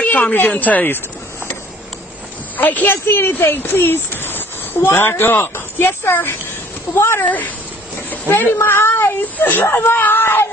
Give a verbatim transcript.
Tom, you're getting tased. I can't see anything, please. Water. Back up. Yes, sir. Water. Baby, my eyes. My eyes.